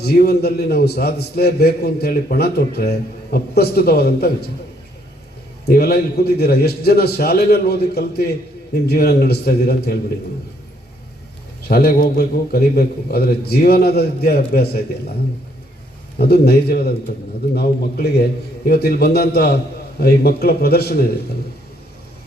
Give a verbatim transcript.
ಜೀವನದಲ್ಲಿ ನಾವು ಸಾಧಿಸಲೇಬೇಕು ಅಂತ ಹೇಳಿ ಪಣ ತೊಟ್ಟರೆ ಅಪ್ರಸ್ತುತವಾದಂಥ ವಿಚಾರ. ನೀವೆಲ್ಲ ಇಲ್ಲಿ ಕೂತಿದ್ದೀರಾ, ಎಷ್ಟು ಜನ ಶಾಲೆನಲ್ಲಿ ಓದಿ ಕಲ್ತು ನಿಮ್ಮ ಜೀವನ ನಡೆಸ್ತಾ ಇದ್ದೀರಾ ಅಂತ ಹೇಳ್ಬಿಡಿ. ನೀವು ಶಾಲೆಗೆ ಹೋಗ್ಬೇಕು, ಕಲಿಬೇಕು, ಆದರೆ ಜೀವನದ ವಿದ್ಯಾಭ್ಯಾಸ ಇದೆಯಲ್ಲ ಅದು ನೈಜವಾದಂಥದ್ದು. ಅದು ನಾವು ಮಕ್ಕಳಿಗೆ ಇವತ್ತು ಇಲ್ಲಿ ಬಂದಂಥ ಈ ಮಕ್ಕಳ ಪ್ರದರ್ಶನ ಇದೆ.